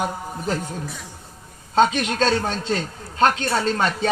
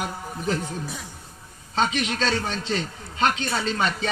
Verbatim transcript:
ফাঁকি শিকারী মানছে ফাঁকি খালি মাতিয়া